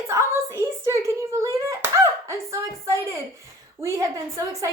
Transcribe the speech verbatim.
It's almost Easter. Can you believe it? Ah, I'm so excited. We have been so excited